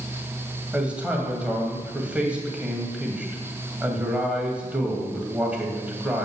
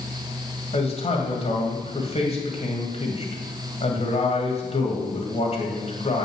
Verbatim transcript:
As time went on, her face became pinched, and her eyes dull with watching and crying.